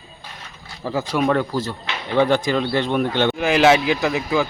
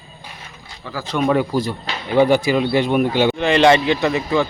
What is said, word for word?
অর্থাৎ সোমবারে পুজো। এবার যাচ্ছি হলো দেশবন্ধু ক্লাবে। এই লাইট গেটটা দেখতে পাচ্ছি।